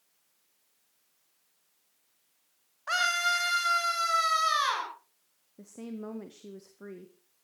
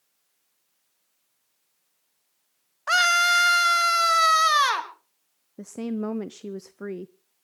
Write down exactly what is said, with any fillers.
The same moment she was free,